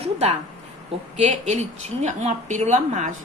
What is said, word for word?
ajudar, porque ele tinha uma pílula mágica.